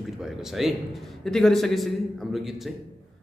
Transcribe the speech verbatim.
Repeat भएको छ है। यति गरिसकेपछि हाम्रो गीत चाहिँ